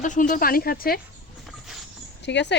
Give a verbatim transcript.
কত সুন্দর পানি খাচ্ছে, ঠিক আছে।